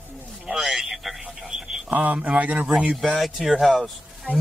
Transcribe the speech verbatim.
Um, am I going to bring you back to your house?